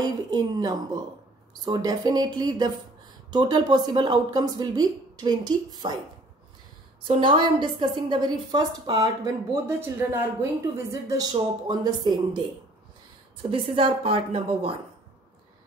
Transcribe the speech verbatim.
in number. So definitely the total possible outcomes will be twenty-five. So now I am discussing the very first part, when both the children are going to visit the shop on the same day. So this is our part number one.